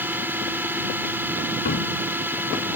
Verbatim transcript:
(no speech)